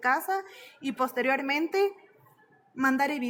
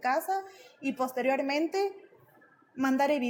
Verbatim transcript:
casa y posteriormente mandar evidencia